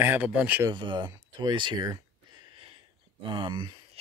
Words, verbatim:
I have a bunch of uh, toys here. Um,